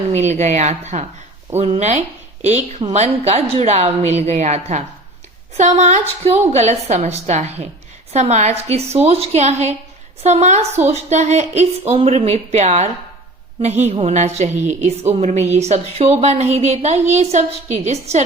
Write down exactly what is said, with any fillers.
मिल गया था, उनमें एक मन का जुड़ाव मिल गया था। समाज क्यों गलत समझता है? समाज की सोच क्या है? समाज सोचता है इस उम्र में प्यार नहीं होना चाहिए, इस उम्र में ये सब शोभा नहीं देता, ये सब चीजें